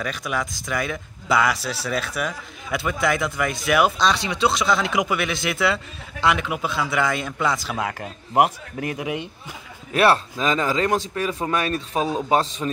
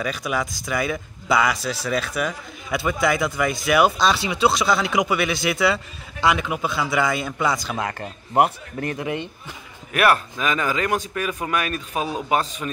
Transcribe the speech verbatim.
rechten laten strijden. Basisrechten. Het wordt tijd dat wij zelf, aangezien we toch zo graag aan die knoppen willen zitten, aan de knoppen gaan draaien en plaats gaan maken. Wat, meneer de Ree? Ja, nou, nou, re-emanciperen voor mij in ieder geval op basis van